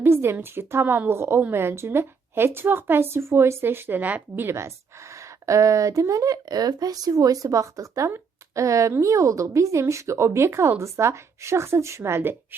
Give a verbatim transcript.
Biz dedik ki tamamlığı olmayan cümle heç vaxt passive voice ilə işlənə bilməz. E, deməli, e, passive voice-ə baxdıqda e, mi olduq. Biz demiş ki, obyekt aldısa şəxsə düşməlidir.